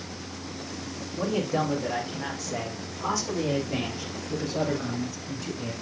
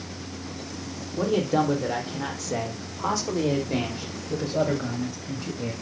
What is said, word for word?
What he had done with it I cannot say. Possibly it had vanished with his other garments into air.